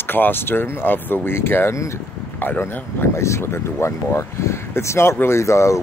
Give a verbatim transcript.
costume of the weekend. I don't know. I might slip into one more. It's not really the